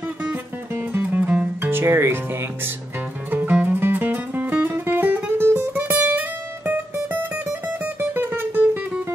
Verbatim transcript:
Cherry thinks.